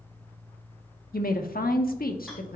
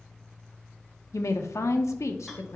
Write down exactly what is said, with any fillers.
You made a fine speech, but